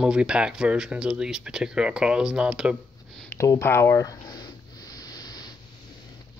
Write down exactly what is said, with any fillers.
movie pack versions of these particular cars, not the dual power.